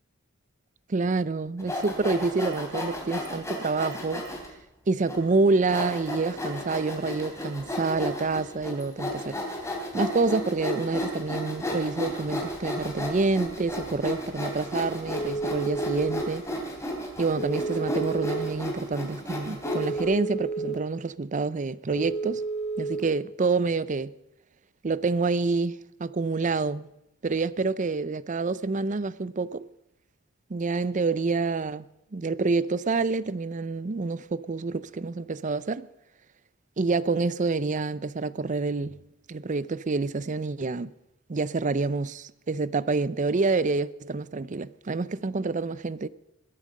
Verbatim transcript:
Claro, es súper difícil sobre todo cuando tienes tanto trabajo y se acumula y llegas cansada. Yo en verdad llego cansada a la casa y luego tengo que hacer más cosas porque una vez también reviso documentos que dejaron pendientes o correos para no atrasarme y revisarlo al día siguiente. Y bueno, también esta semana tengo reuniones bien importantes con, con la gerencia para presentar unos resultados de proyectos. Así que todo medio que lo tengo ahí acumulado. Pero ya espero que de acá a dos semanas baje un poco. Ya en teoría ya el proyecto sale, terminan unos focus groups que hemos empezado a hacer y ya con eso debería empezar a correr el, el proyecto de fidelización y ya, ya cerraríamos esa etapa y en teoría debería yo estar más tranquila. Además que están contratando más gente.